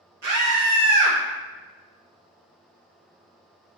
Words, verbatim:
(no speech)